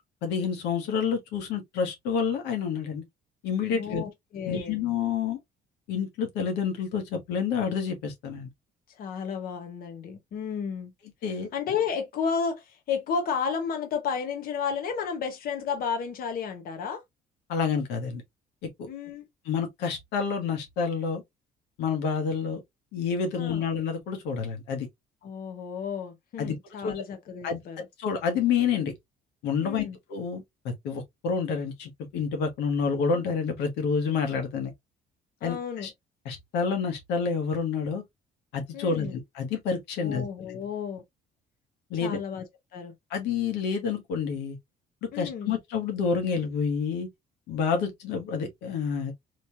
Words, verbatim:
పదిహేను సంవత్సరాల్లో చూసిన ట్రస్ట్ వల్ల ఆయనున్నాడండి. ఇమ్మీడియేట్‌లీగా ఓకే. నేను ఇంట్లో తల్లిదండ్రులతో చెప్పలేనిది ఆడితో చెప్పేస్తానండి. చాలా బావుందండి. హ్మ్. అయితే అంటే ఎక్కువ, ఎక్కువ కాలం మనతో పయనించిన వాళ్ళనే మనం బెస్ట్ ఫ్రెండ్స్‌గా భావించాలి అంటారా? అలాగని కాదండి. ఎక్కువ హ్మ్. మన కష్టాల్లో, నష్టాల్లో, మన బాధల్లో ఏ ఆ! విధంగా ఉన్నాడన్నది కూడా చూడాలండి. అది. ఓహో! హ్మ్. అది కూడా చాలా చూడాలి. చక్కగా అది చెప్పారు. అది చూడ అది మెయినండి. హ్మ్. ఉండమైతే ఇప్పుడు ప్రతి ఒక్కరు ఉంటారండి. చుట్టూ ఇంటి పక్కన ఉన్నోళ్ళు కూడా ఉంటారండి ప్రతిరోజు మాట్లాడతానే. కానీ అవును. కష్ కష్టాల్లో, నష్టాల్లో ఎవరున్నాడో అది హ్మ్. చూడాలండి. అది పరీక్షండి అసలది. ఓహో! లేదా చాలా బా చెప్పారు. అది లేదనుకోండి, ఇప్పుడు హ్మ్. కష్టమొచ్చినప్పుడు దూరంగా ఎళ్ళిపోయి, బాధొచ్చినప్పుడు అదే ఆహ్